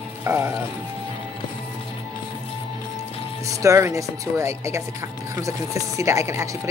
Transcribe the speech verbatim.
um, stirring this into, I, I guess it comes a consistency that I can actually put